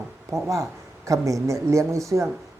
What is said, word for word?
เพราะว่าเขมรเนี่ยเลี้ยงไม่เชื่อง